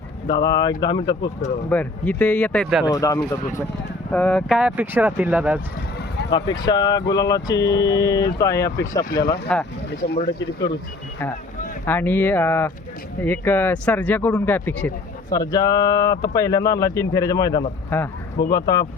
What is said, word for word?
दादा एक दहा मिनिटात पोहोचतो. बरं, इथे येत आहेत दादा? हो, दहा मिनिटात पोहोचतो. काय अपेक्षा राहतील दादा आज? अपेक्षा गुलालाचीच आहे अपेक्षा आपल्याला. हां, शंभर टक्के करूच. हां, आणि एक सर्जाकडून काय अपेक्षित? सर्जा आता पहिल्यांदा आणला तीन फेऱ्याच्या मैदानात. हां, बघू आता